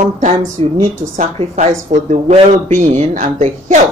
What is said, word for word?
Sometimes you need to sacrifice for the well-being and the health